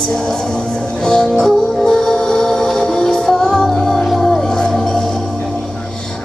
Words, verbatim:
Cool.